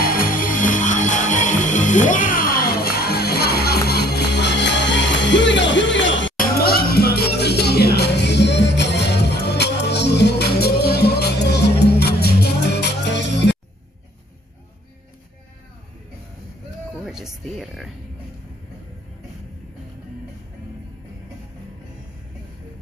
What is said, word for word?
Wow! Here we go, here we go! Yeah. Gorgeous theater.